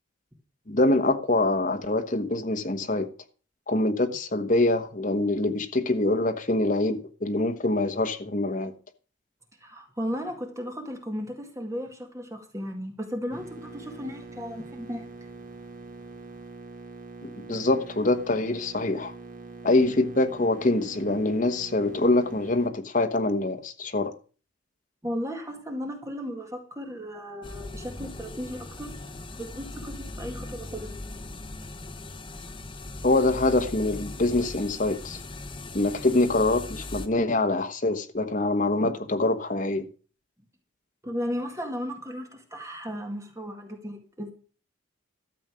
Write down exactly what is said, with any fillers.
ده من أقوى أدوات البيزنس إنسايت. الكومنتات السلبية، لأن اللي بيشتكي بيقولك فين العيب اللي ممكن ما يظهرش في المبيعات. والله انا كنت باخد الكومنتات السلبيه بشكل شخصي يعني، بس دلوقتي بدات اشوف ان هي كفيدباك. بالظبط، وده التغيير الصحيح. أي فيدباك هو كنز، لأن الناس بتقولك من غير ما تدفعي تمن استشارة. والله حاسه ان انا كل ما بفكر آه، بشكل استراتيجي اكتر بتزيد ثقتي في اي خطوه باخدها. هو ده الهدف من البيزنس إنسايت، إنك تبني قرارات مش مبنية على إحساس لكن على معلومات وتجارب حقيقية. طب يعني مثلا لو انا قررت افتح آه، مشروع جديد،